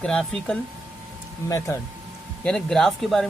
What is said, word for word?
graphical method यानी graph के बारे में